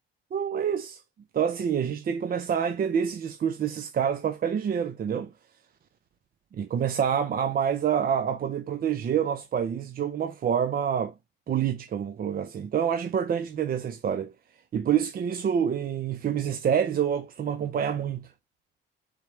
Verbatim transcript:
Não é isso. Então, assim, a gente tem que começar a entender esse discurso desses caras para ficar ligeiro, entendeu? E começar a, a mais a, a poder proteger o nosso país de alguma forma política, vamos colocar assim. Então, eu acho importante entender essa história. E por isso que nisso, em filmes e séries, eu costumo acompanhar muito.